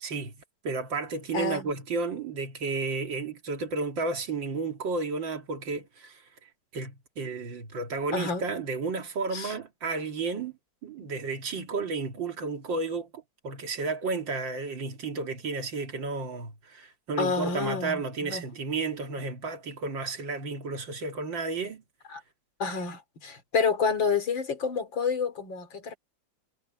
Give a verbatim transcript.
Sí, pero aparte tiene una Ah, cuestión de que eh, yo te preguntaba sin ningún código, nada, porque el, el ajá, protagonista, de una forma, alguien desde chico le inculca un código co- porque se da cuenta el instinto que tiene así de que no, no le importa matar, ah, no tiene ve- sentimientos, no es empático, no hace la vínculo social con nadie. ajá. Pero cuando decís así como código, ¿como a qué te refieres?